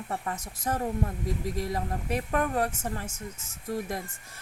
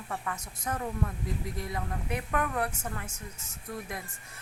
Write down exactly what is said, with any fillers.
papasok sa room, magbibigay lang ng paperwork sa mga students.